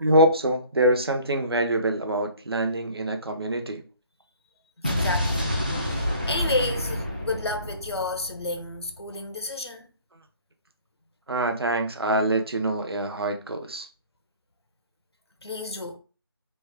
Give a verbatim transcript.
We hope so. There is something valuable about learning in a community. Exactly. Anyways, good luck with your sibling schooling decision. Ah, thanks. I'll let you know uh, how it goes. Please do.